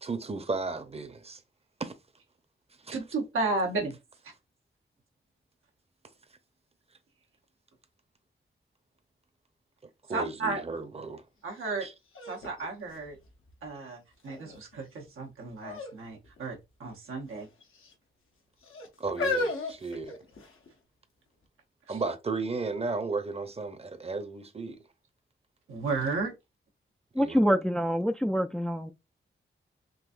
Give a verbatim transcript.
two two five business. two two five business. Southside, heard, I heard, Southside, I heard, uh, man, this was cooking something last night, or on Sunday. Oh, yeah, shit. I'm about three in now. I'm working on something as we speak. Word? What you working on? What you working on?